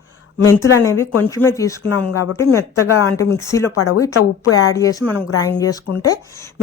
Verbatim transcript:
మెంతులు అనేవి కొంచెమే తీసుకున్నాం కాబట్టి మెత్తగా అంటే మిక్సీలో పడవు. ఇట్లా ఉప్పు యాడ్ చేసి మనం గ్రైండ్ చేసుకుంటే